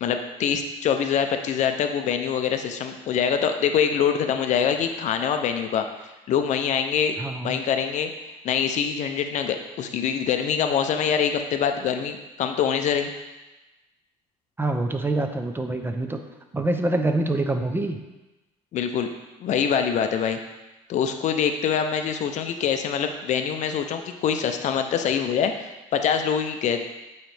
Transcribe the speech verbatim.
मतलब तेईस चौबीस हजार पच्चीस हजार तक वो वेन्यू वगैरह सिस्टम हो जाएगा, तो देखो एक लोड खत्म हो जाएगा कि खाने और वेन्यू का, लोग वहीं आएंगे हाँ हाँ। वहीं करेंगे, ना एसी की झंझट ना गर, उसकी, क्योंकि गर्मी का मौसम है यार, एक हफ्ते बाद गर्मी कम तो होने से रही। हाँ वो तो सही बात है, वो तो भाई गर्मी तो, अब वैसे पता है, गर्मी थोड़ी कम होगी। बिल्कुल वही वाली बात है भाई। तो उसको देखते हुए अब मैं ये सोचूं कि कैसे, मतलब वेन्यू मैं सोचूं कि कोई सस्ता मत सही हो जाए, पचास लोगों की